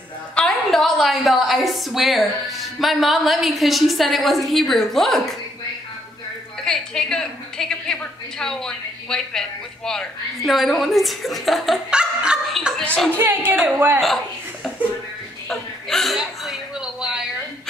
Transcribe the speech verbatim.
I'm not lying, Bella, I swear. My mom let me because she said it wasn't Hebrew. Look. Okay, take a take a paper towel and wipe it with water. No, I don't want to do that. She can't get it wet. Exactly, you little liar.